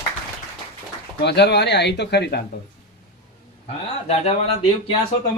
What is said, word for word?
જાજરવાળી આવી તો ખરી તાન તો. હા જાજરવાળા દેવ ક્યાં છો તમે?